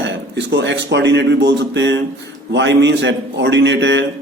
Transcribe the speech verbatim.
है। इसको x coordinate भी बोल सकते हैं। वाई मीन्स ऑर्डिनेट है।